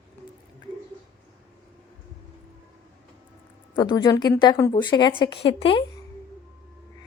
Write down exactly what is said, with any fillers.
তো দুজন কিন্তু এখন বসে গেছে খেতে।